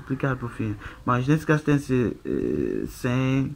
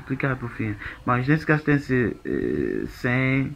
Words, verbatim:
Clicar por fim. Mas nesse caso tem que ser uh, cem